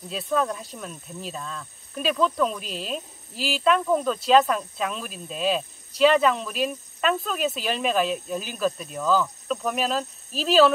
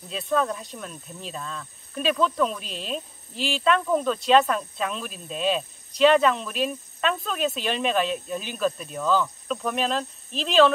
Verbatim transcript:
이제 수확을 하시면 됩니다. 근데 보통 우리 이 땅콩도 지하작물인데 지하작물인 땅속에서 열매가 열린 것들이요. 또 보면은 잎이 어느